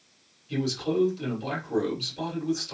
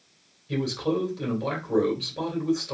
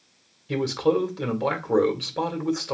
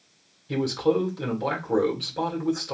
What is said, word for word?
He was clothed in a black robe spotted with stars.